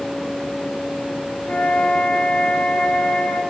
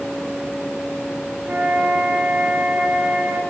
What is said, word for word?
(no speech)